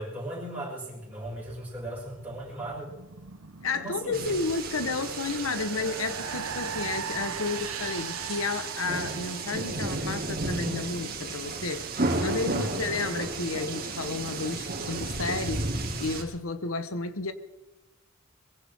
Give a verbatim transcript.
é tão animada assim, que normalmente as músicas dela são tão animadas. Ah, Como todas assim? as músicas dela são animadas, mas é porque, tipo assim, é é aquilo que eu te falei, que ela, a mensagem que ela passa através da música pra você, não sei se você lembra que a gente falou uma vez sobre série, e você falou que gosta muito de